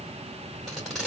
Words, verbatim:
(no speech)